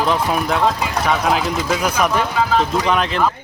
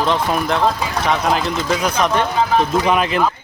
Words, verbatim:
ওরা সাউন্ড দেখো চারখানা কিন্তু বেচের সাথে তো দুখানা কিন্তু